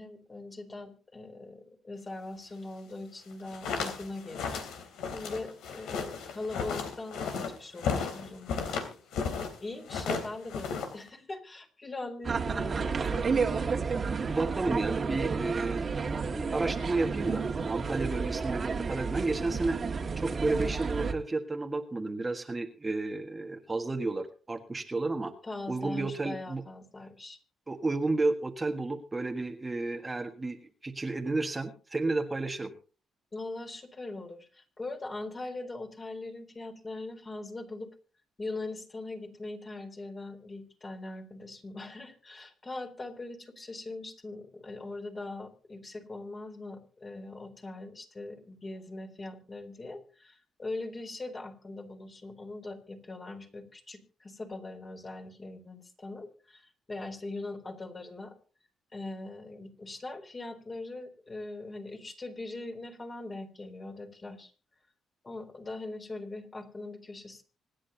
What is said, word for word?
Hem önceden e, rezervasyon olduğu için daha uyguna gelir. Hem de e, kalabalıktan kaçmış oluyor. İyiymiş ya, ben de böyle planlıyorum. Bakalım yani bir e, araştırma yapayım da Antalya bölgesinde fiyatlarından. Geçen sene çok böyle beş yıllık otel fiyatlarına bakmadım. Biraz hani e, fazla diyorlar, artmış diyorlar ama fazlaymış, uygun bir otel bayağı fazlaymış. Uygun bir otel bulup böyle bir e, eğer bir fikir edinirsem seninle de paylaşırım. Valla süper olur. Bu arada Antalya'da otellerin fiyatlarını fazla bulup Yunanistan'a gitmeyi tercih eden bir iki tane arkadaşım var. Ben hatta böyle çok şaşırmıştım. Hani orada daha yüksek olmaz mı e, otel, işte gezme fiyatları diye. Öyle bir şey de aklında bulunsun. Onu da yapıyorlarmış böyle küçük kasabalarına, özellikle Yunanistan'ın veya işte Yunan adalarına e, gitmişler. Fiyatları e, hani üçte birine falan denk geliyor dediler. O da hani şöyle bir aklının bir köşesi.